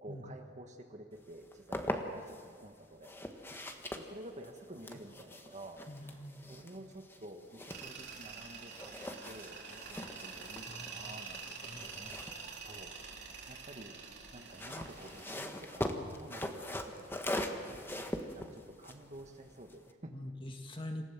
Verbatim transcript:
こう開放してくれてて、自在にコンサートでそれだと安く見れるみたいだから、それをちょっと一緒に並んでたのでいいかななんて思ったんですけど、やっぱりなんかなんでこうちょっと感動しちゃいそうで実際に